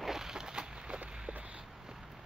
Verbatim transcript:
(no speech)